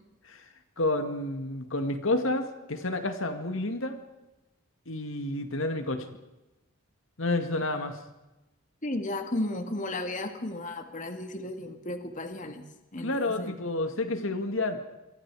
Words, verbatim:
con, con mis cosas, que sea una casa muy linda y tener mi coche. No necesito nada más. Sí, ya como, como la vida acomodada, por así decirlo, sin preocupaciones en ese Claro, sentido. tipo, sé que si algún día